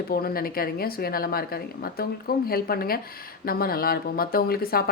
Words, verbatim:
போகணும்னு நினைக்காதீங்க, சுயநலமாக இருக்காதீங்க, மற்றவங்களுக்கும் ஹெல்ப் பண்ணுங்கள். நம்ம நல்லா இருப்போம். மற்றவங்களுக்கு சாப்பாடு